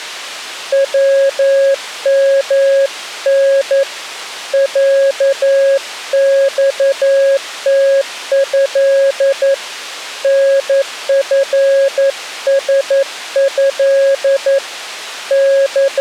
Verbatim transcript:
(no speech)